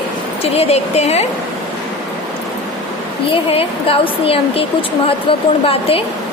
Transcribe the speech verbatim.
चलिए देखते हैं। ये है गाउस नियम की कुछ महत्वपूर्ण बातें।